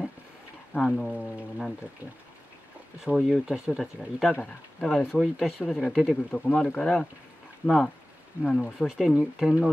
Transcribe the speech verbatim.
あの何だっけそういった人たちがいたから、だからそういった人たちが出てくると困るから、まああのそしてに天皇